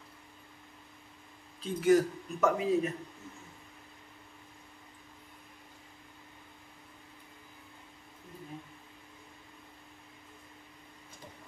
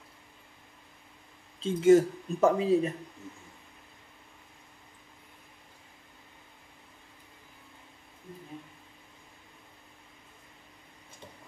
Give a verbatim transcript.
Tiga, empat minit dah.